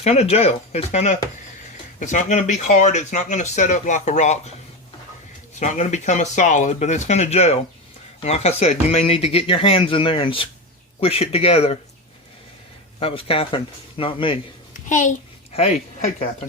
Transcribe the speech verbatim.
kind of gel. It's kind of, it's not going to be hard. It's not going to set up like a rock. It's not going to become a solid, but it's going to gel. And like I said, you may need to get your hands in there and squish it together. That was Catherine, not me. Hey. Hey. Hey, Catherine.